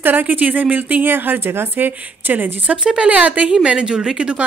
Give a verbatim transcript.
तरह की चीजें मिलती हैं हर जगह से। चलें जी, सबसे पहले आते ही मैंने ज्वेलरी की दुकान